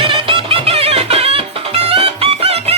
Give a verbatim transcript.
(no speech)